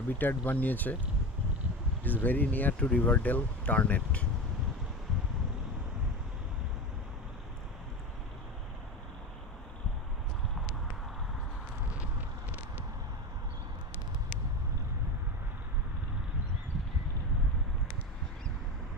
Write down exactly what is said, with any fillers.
Habitat বানিয়েছে। Is very near to রিভারডেল টার্নেট।